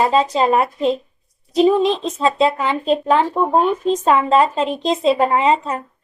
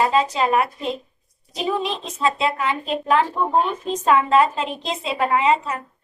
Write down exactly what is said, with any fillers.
ज्यादा चालाक थे, जिन्होंने इस हत्याकांड के प्लान को बहुत ही शानदार तरीके से बनाया था।